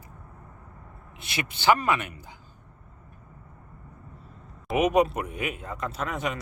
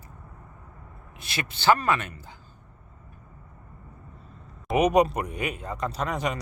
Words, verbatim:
십삼만 원입니다. 오 번 뿌리 약간 탄환 현상이